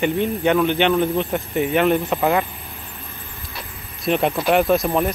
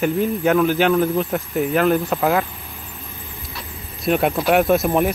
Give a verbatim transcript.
el bill, ya no les, ya no les gusta este, ya no les gusta pagar, sino que al contrario todo se molesta.